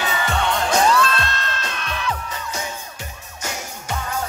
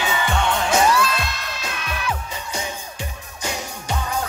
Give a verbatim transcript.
(no speech)